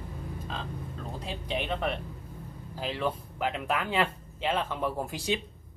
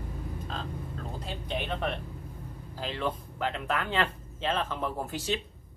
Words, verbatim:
À, lũa thép chạy rất là hay luôn, ba trăm tám mươi nha, giá là không bao gồm phí ship.